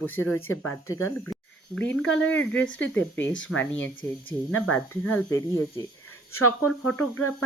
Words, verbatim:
বসে রয়েছে বাদ্রিগাল। গ্রিন কালারের ড্রেসটিতে বেশ মানিয়েছে। যেই না বাদ্রিগাল বেরিয়েছে সকল ফটোগ্রাফার